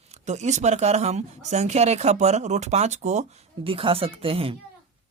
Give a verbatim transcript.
तो इस प्रकार हम संख्या रेखा पर रूट पाँच को दिखा सकते हैं।